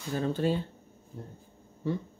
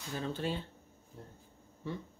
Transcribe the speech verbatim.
Garam tuh nih ya. Hmm?